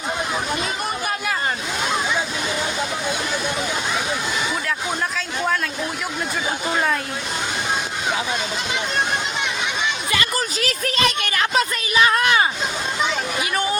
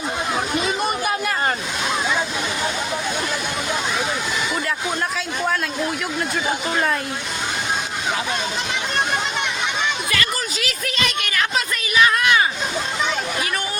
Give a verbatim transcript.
Nimunta na. Kuda ko na kain kuha ng uyog na dyan ang tulay. Si Uncle G C ay kaya na pa sa ilaha. Ginoo.